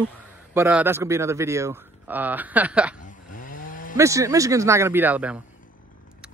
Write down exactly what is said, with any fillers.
But uh, that's gonna be another video. Uh, Michigan, Michigan's not gonna beat Alabama.